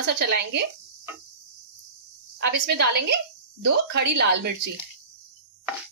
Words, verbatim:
सा चलाएंगे। अब इसमें डालेंगे दो खड़ी लाल मिर्ची।